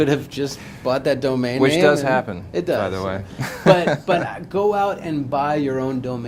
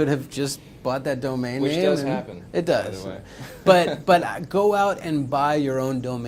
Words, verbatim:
could have just bought that domain Which name. Which does happen. It does. By the way. but but go out and buy your own domain.